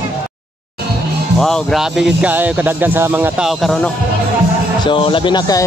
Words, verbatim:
Wow, grabe gid kayo kadaghan sa mga tao karon no. So labi na kay